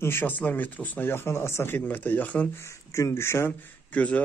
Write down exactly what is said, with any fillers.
İnşaatçılar metrosuna yaxın, Asan xidmətə yaxın, gün düşən, gözəl